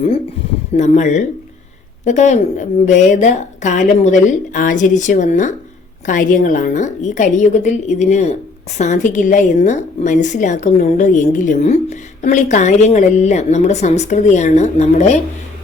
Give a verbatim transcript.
നമ്മൾ ഇതൊക്കെ വേദകാലം മുതൽ ആചരിച്ചു വന്ന കാര്യങ്ങളാണ്. ഈ കലിയുഗത്തിൽ ഇതിന് സാധിക്കില്ല എന്ന് മനസ്സിലാക്കുന്നുണ്ട് എങ്കിലും നമ്മൾ ഈ കാര്യങ്ങളെല്ലാം, നമ്മുടെ സംസ്കൃതിയാണ്, നമ്മുടെ